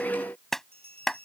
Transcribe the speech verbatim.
(no speech)